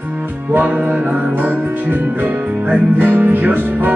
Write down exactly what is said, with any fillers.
what I want to know, and you just